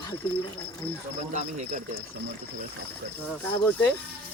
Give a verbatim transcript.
आम्ही हे करते समोरचं सगळं साफ करतो. काय बोलते